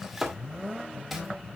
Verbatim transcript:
(no speech)